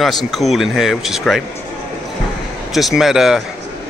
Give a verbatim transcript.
Nice and cool in here, which is great. Just met a